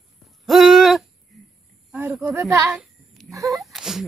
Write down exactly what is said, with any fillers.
Air kota tak?